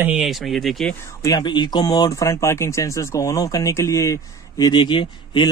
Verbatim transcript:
नहीं है इसमें, ये देखिए। और यहाँ पे eco mode, front parking sensors को ऑन ऑफ करने के लिए ये देखिए ये